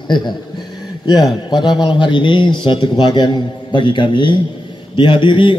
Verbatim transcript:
Ya, pada malam hari ini suatu kebahagiaan bagi kami dihadiri